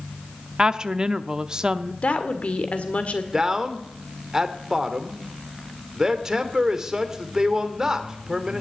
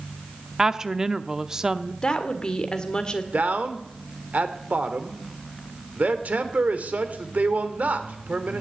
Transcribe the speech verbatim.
After an interval of some... That would be as much as... Down at bottom, their temper is such that they will not permanently...